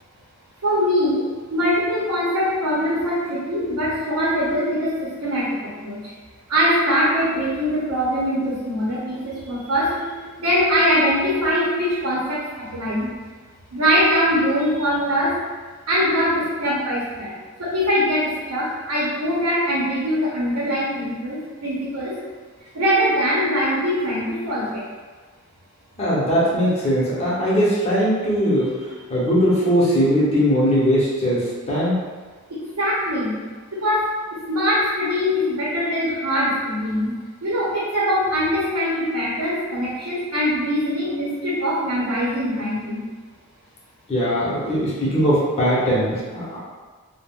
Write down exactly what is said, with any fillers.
For me, multiple concept problems are tricky but solvable with a systematic approach. I start by breaking the problem into smaller pieces for first, then I identify which concepts apply, write down known formulas, and work step by step. So if I get stuck, I go back and review the underlying principles principles rather than blindly trying to solve it. Uh, that makes sense. Uh, I guess trying to uh, brute force everything only wastes just time. Exactly, because smart studying is better than hard studying. You know, it's about understanding patterns, connections, and reasoning instead of memorizing blindly. Yeah, okay, speaking of patterns,